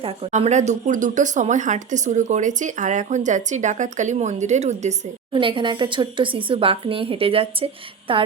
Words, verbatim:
থাকুন। আমরা দুপুর দুটোর সময় হাঁটতে শুরু করেছি আর এখন যাচ্ছি ডাকাতকালী মন্দিরের উদ্দেশ্যে। এখানে একটা ছোট্ট শিশু বাঁক নিয়ে হেঁটে যাচ্ছে, তার